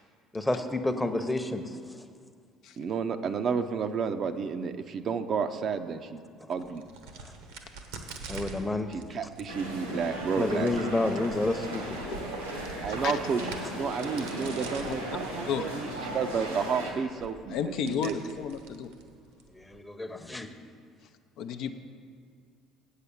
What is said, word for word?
Just have stupid conversations. You know, and another thing I've learned about the internet, if she don't go outside, then she's ugly. Oh, with a man. She's catfishing, like, bro. Like, like, now, drinks are stupid. I know, I told you. No, I mean, you know, the girl like, she does like a half face selfie. M K, go on the phone, lock the door. Yeah, let me go get my phone. What did you...